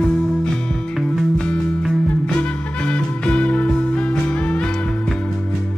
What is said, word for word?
(no speech)